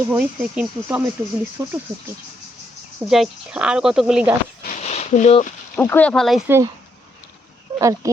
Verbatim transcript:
হয়েছে কিন্তু টমেটোগুলি ছোট ছোট। যাই আর কতগুলি গাছ হলো ঘুরে ফেলাইছে আর কি।